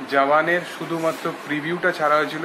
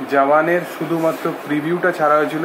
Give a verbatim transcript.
জওয়ানের শুধুমাত্র প্রিভিউটা ছাড়া হয়েছিল